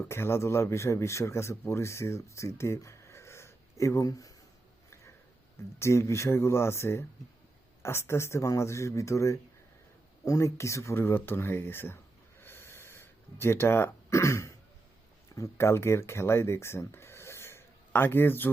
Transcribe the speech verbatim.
খেলাধুলার বিষয়ে বিশ্বের কাছে পরিচিতি এবং যে বিষয়গুলো আছে আস্তে আস্তে বাংলাদেশের ভিতরে অনেক কিছু পরিবর্তন হয়ে গেছে, যেটা কালকের খেলায় দেখছেন। আগে